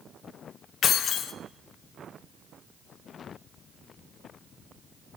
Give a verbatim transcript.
(no speech)